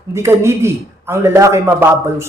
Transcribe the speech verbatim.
Hindi ka needy. Ang lalaki mababalos